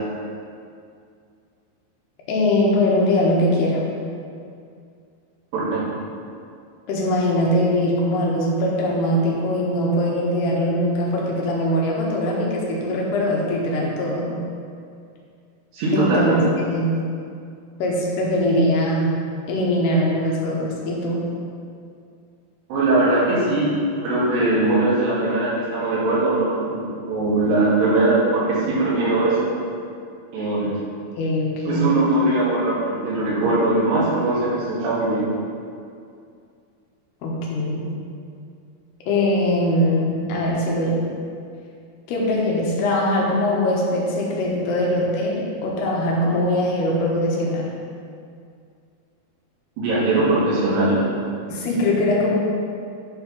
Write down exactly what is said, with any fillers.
Eh, poder olvidar lo que quiera. Pues imagínate vivir como algo súper traumático y no poder olvidarlo nunca, porque pues la memoria fotográfica es que tú recuerdas literal todo. Sí, total. Entonces, pues preferiría eliminar algunas cosas. ¿Y tú? Pues la verdad que sí, creo que bueno, esa es la primera que estamos de acuerdo, ¿no? O la primera, porque sí prefiero eso. Em, Eh, pues ok. solo podría borrar parte del recuerdo y demás, entonces está muy bien. Ok. Em, a ver, sigo yo. ¿Qué prefieres? ¿Trabajar como huésped secreto del hotel o trabajar como viajero profesional? Viajero profesional. Sí, creo que era como